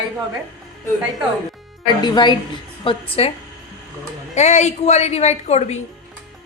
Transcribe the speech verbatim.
হবে, তাই তো? ডিভাইড হচ্ছে, এই ইকুয়ালি ডিভাইড করবি।